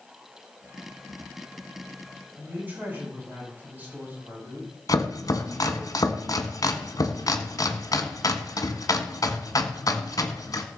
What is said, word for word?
A new treasure was added to the stores of our loot.